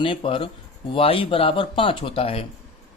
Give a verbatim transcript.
पर y बराबर पाँच होता है।